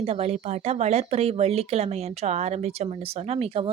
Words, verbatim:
இந்த வழிபாட்டை வளர்பிறை வெள்ளிக்கிழமை என்று ஆரம்பித்தோம்னு சொன்னால் மிகவும்